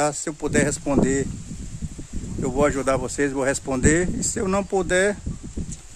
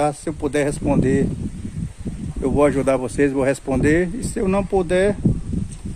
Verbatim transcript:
Se eu puder responder, eu vou ajudar vocês, vou responder. E se eu não puder,